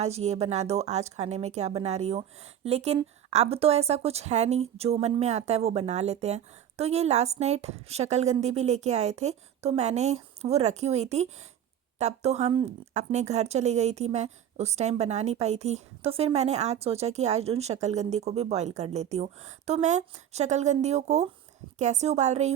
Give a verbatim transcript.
आज ये बना दो, आज खाने में क्या बना रही हो। लेकिन अब तो ऐसा कुछ है नहीं, जो मन में आता है वो बना लेते हैं। तो ये लास्ट नाइट शक्लकंदी भी लेके आए थे, तो मैंने वो रखी हुई थी। तब तो हम अपने घर चली गई थी, मैं उस टाइम बना नहीं पाई थी। तो फिर मैंने आज सोचा कि आज उन शक्लकंदी को भी बॉईल कर लेती हूँ। तो मैं शक्लकंदियों को कैसे उबाल रही हूँ